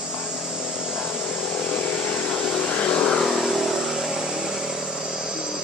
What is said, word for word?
(no speech)